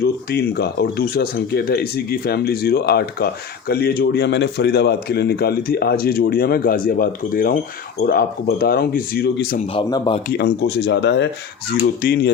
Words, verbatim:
जो तीन का और दूसरा संकेत है इसी की फैमिली जीरो आठ का। कल ये जोड़ियाँ मैंने फरीदाबाद के लिए निकाली थी, आज ये जोड़ियाँ मैं गाज़ियाबाद को दे रहा हूँ और आपको बता रहा हूँ कि ज़ीरो की संभावना बाकी अंकों से ज़्यादा है। ज़ीरो तीन या